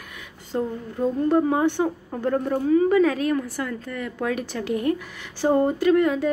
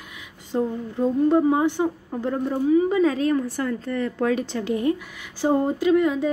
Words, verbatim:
So ரொம்ப மாதம் அப்புறம் ரொம்ப நிறைய மாதம் வந்து போயிடுச்சு அப்படியே. ஸோ திரும்பி வந்து